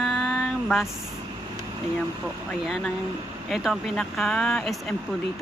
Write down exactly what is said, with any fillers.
bus. Ayan po. Ayan ang, ito ang pinaka S M po dito.